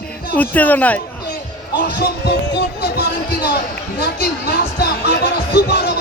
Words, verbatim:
উত্তেজনায় অসম্ভব করতে পারেন কিনা নাকি ম্যাচটা আবার সুপার